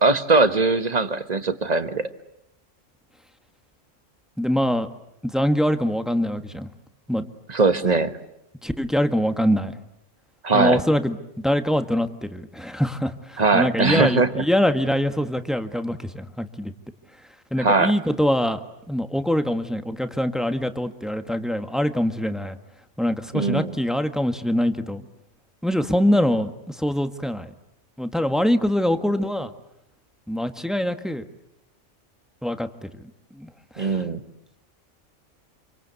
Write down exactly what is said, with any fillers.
明日はじゅうじはんからですね。ちょっと早めで。で、まあ、残業あるかもわかんないわけじゃん。まあ、そうですね。休憩あるかもわかんない。で、まあ、おそはい。らく誰かは怒鳴ってる。ではなんか嫌な、い。嫌な未来予想図だけは浮かぶわけじゃん。はっきり言って。で、なんかいいこはとは、まあ、起こるかもしれない。お客さんからありがとうって言われたぐらいはあるかもしれない。まあ、なんかい。う少しラッキーん。があるかもしれないけど、むしろそんなの想像つかない。もうただ悪いことが起こるのは間違いなく分かってる。うん。